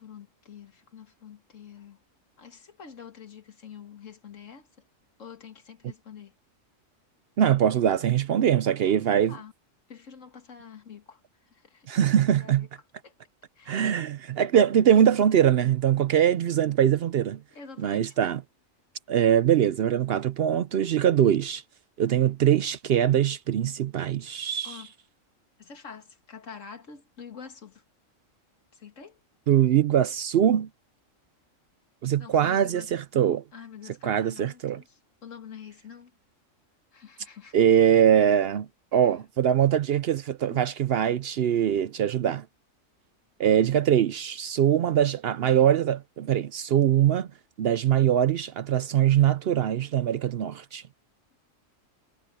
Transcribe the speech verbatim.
Fronteira, fico na fronteira. Aí você pode dar outra dica sem eu responder essa? Ou eu tenho que sempre responder? Não, eu posso dar sem responder, só que aí vai. Ah, prefiro não passar mico. Passar mico. É que tem, tem muita fronteira, né? Então qualquer divisão entre país é fronteira. Mas Exatamente. tá. É, beleza, valendo quatro pontos. Dica dois. Eu tenho três quedas Ó, principais. essa é fácil. Cataratas do Iguaçu. Acertei? Do Iguaçu, você Não, Foz do quase Iguaçu. acertou. Ai, meu Você Deus, quase acertou. cataratas. O nome não é esse, não? É... Ó, vou dar uma outra dica que eu acho que vai te, te ajudar. É, dica três. Sou uma das a- maiores. atra- Peraí. Sou uma das maiores atrações naturais da América do Norte.